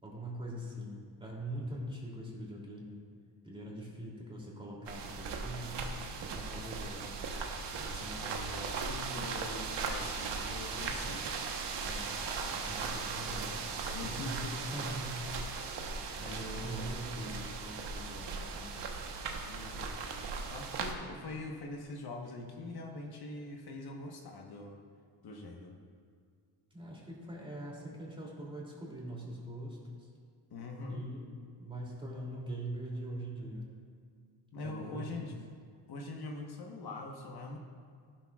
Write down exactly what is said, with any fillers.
Alguma coisa assim. É muito antigo esse videogame. Ele era de fita que você colocava no videogame pra fazer jogar. Você não Acho que foi, foi desses jogos aí que realmente fez eu gostar do, do gênero. Acho que foi, é essa que a gente aos poucos vai descobrir nossos gostos Uhum. e vai se tornando um gamer de hoje em dia. Mas eu- hoje, em di- hoje em dia é muito celular, o celular